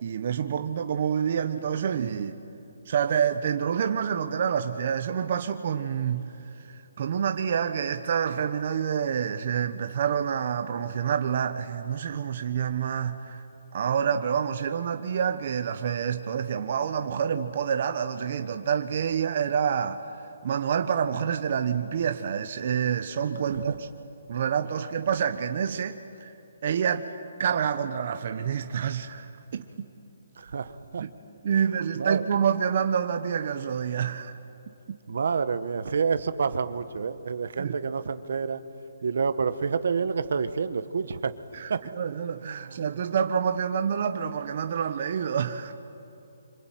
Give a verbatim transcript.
y ves un poquito cómo vivían y todo eso y, o sea, te, te introduces más en lo que era la sociedad. Eso me pasó con, con una tía que estas feminoides empezaron a promocionarla, no sé cómo se llama ahora, pero vamos, era una tía que las, esto, decían, wow, una mujer empoderada, no sé qué, total que ella era manual para mujeres de la limpieza, es, es, son cuentos, relatos. ¿Qué pasa? Que en ese ella carga contra las feministas. Y dices, estáis promocionando a una tía que os odia. Madre mía, sí, eso pasa mucho, ¿eh? De gente que no se entera y luego, pero fíjate bien lo que está diciendo, escucha. Claro, claro. O sea, tú estás promocionándola, pero porque no te lo has leído.